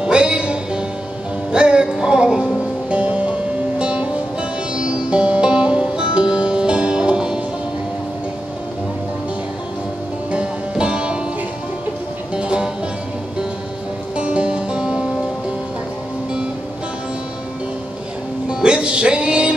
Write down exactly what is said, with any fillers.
waiting back home. With shame